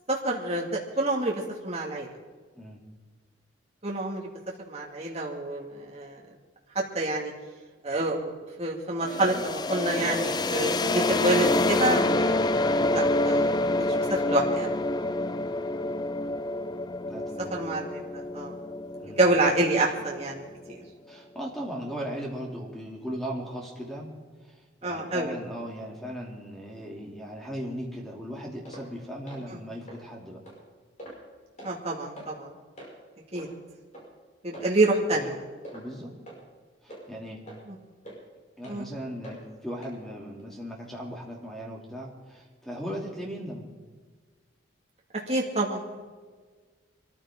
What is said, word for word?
السفر د طول عمري باسافر مع العيلة. إمم. طول عمري باسافر مع العيلة و آآ حتى يعني آآ في في مرحلة لمّا كنا يعني في بيت الوالد وكده لأ، ما كنتش باسافر لوحدي أبدًا. السفر مع العيلة آه، إمم. الجو العائلي أحسن يعني بكتير. آه طبعًا، الجو العائلي برضه بيكون له طعم خاص كده، يعني آه أوي. فعلًا آه، يعني فعلًا آآ يعني حاجة unique كده، والواحد للأسف بيفهمها إمم. لمّا يفقد حد بقى. آه طبعًا، طبعًا، أكيد، بيبقى ليه روح تانية. بالضبط. يعني إمم. يعني إمم. مثلًا في واحد م مثلًا ما كانش عاجبه حاجات معيّنة وبتاع، فهو دلوقتي تلاقيه بيندم. أكيد طبعًا.